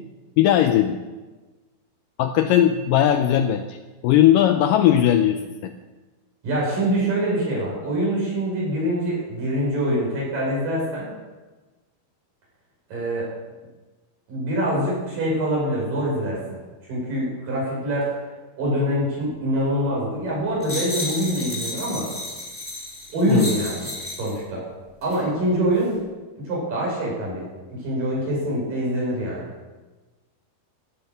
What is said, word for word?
Bir daha izledim. Hakikaten bayağı güzel bence. Oyunda daha mı güzel diyorsun sen? Ya şimdi şöyle bir şey var. Oyunu şimdi birinci birinci oyunu tekrar izlersen e, birazcık şey kalabilir, zor izlersin. Çünkü grafikler o dönem için inanılmazdı. Ya bu arada belki bugün de izlenir ama oyun yani sonuçta. Ama ikinci oyun çok daha şey tabii. İkinci oyun kesinlikle izlenir yani.